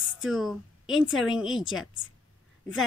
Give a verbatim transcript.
to entering Egypt. The